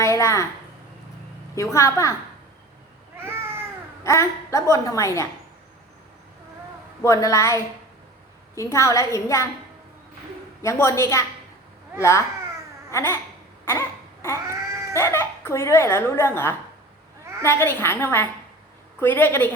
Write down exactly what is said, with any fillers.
ไงล่ะหิวข้าวป่ะอะแล้วบ่นทำไมเนี่ยบ่นอะไรกินข้าวแล้วอิ่มยังยังบ่นอีกอะเหรออันนั้นอันนั้นอันนั้นคุยด้วยเหรอรู้เรื่องเหรอหน้ากระดิกหางทำไมคุยด้วยกระดิก